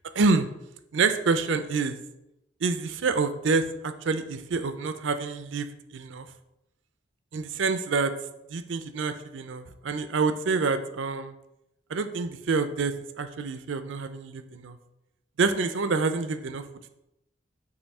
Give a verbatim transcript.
Next question is Is the fear of death actually a fear of not having lived enough? In the sense that, do you think you've not actually enough? And I would say that um, I don't think the fear of death is actually a fear of not having lived enough. Definitely, someone that hasn't lived enough would